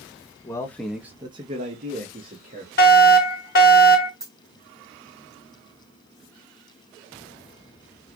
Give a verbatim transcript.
Well, Phoenix, that's a good idea, he said carefully.